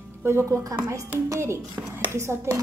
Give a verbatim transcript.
Depois vou colocar mais temperinho. Aqui só tem